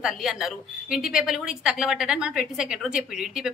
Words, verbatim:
తల్లి అన్నారు. ఇంటి పేపర్లు కూడా ఇచ్చి తగలబట్టాడని మనం ట్వంటీ సెకండ్ రోజు చెప్పిండు. ఇంటి పేపర్